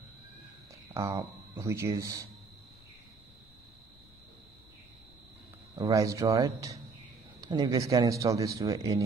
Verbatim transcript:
uh, which is rice droid, and you guys can install this to any